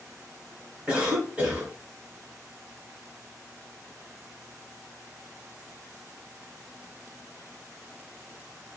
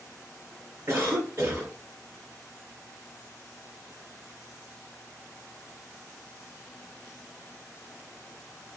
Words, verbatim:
(no speech)